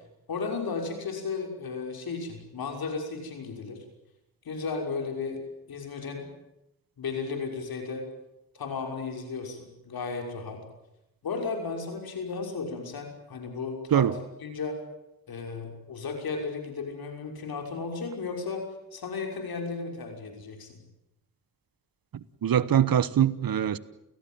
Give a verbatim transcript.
Oranın da açıkçası e, şey için, manzarası için gidilir. Güzel böyle bir İzmir'in belirli bir düzeyde tamamını izliyorsun. Gayet rahat. Bu arada ben sana bir şey daha soracağım. Sen hani bu Sor. tatil boyunca e, uzak yerlere gidebilme mümkünatın olacak mı yoksa sana yakın yerleri mi tercih edeceksin? Uzaktan kastın e,